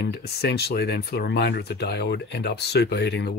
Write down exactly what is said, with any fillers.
and essentially then for the remainder of the day I would end up superheating the